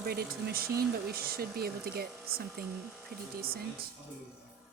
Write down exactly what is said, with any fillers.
it to the machine, but we should be able to get something pretty decent.